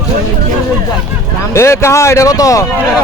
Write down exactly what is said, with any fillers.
এ কাহা এটা কত?